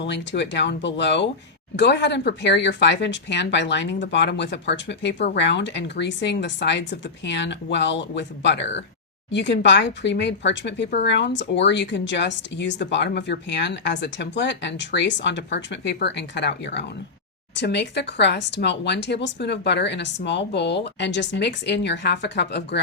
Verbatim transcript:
link to it down below. Go ahead and prepare your five inch pan by lining the bottom with a parchment paper round and greasing the sides of the pan well with butter. You can buy pre-made parchment paper rounds, or you can just use the bottom of your pan as a template and trace onto parchment paper and cut out your own. To make the crust, melt one tablespoon of butter in a small bowl and just mix in your half a cup of ground